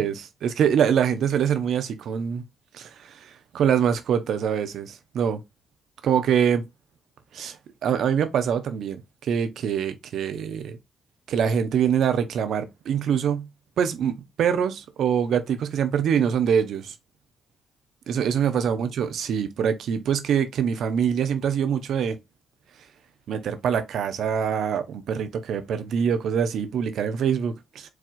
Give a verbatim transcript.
Es, es que la, la gente suele ser muy así con, con las mascotas a veces. No, como que a, a mí me ha pasado también que, que, que, que la gente viene a reclamar incluso pues m- perros o gaticos que se han perdido y no son de ellos. Eso, eso me ha pasado mucho. Sí, por aquí pues que, que mi familia siempre ha sido mucho de meter para la casa un perrito que he perdido, cosas así, publicar en Facebook.